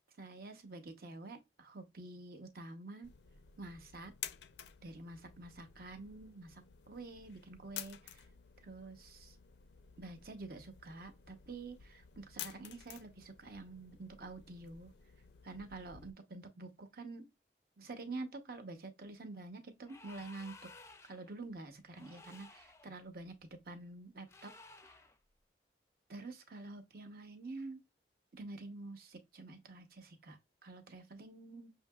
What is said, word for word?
Saya sebagai cewek, hobi utama masak. Dari masak masakan, masak kue, bikin kue, terus baca juga suka. Tapi untuk sekarang ini saya lebih suka yang bentuk audio. Karena kalau untuk bentuk buku kan seringnya tuh kalau baca tulisan banyak itu mulai ngantuk. Kalau dulu nggak, sekarang iya karena terlalu banyak di depan laptop. Terus kalau hobi yang lainnya dengerin musik, cuma itu aja sih Kak. Kalau traveling